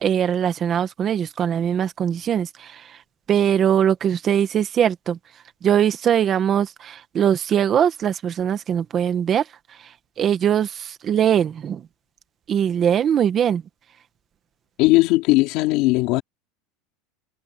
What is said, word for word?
eh, relacionados con ellos, con las mismas condiciones. Pero lo que usted dice es cierto. Yo he visto, digamos, los ciegos, las personas que no pueden ver, ellos leen y leen muy bien. Ellos utilizan el lenguaje